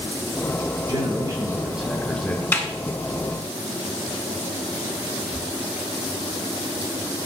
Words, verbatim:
Generation of attackers.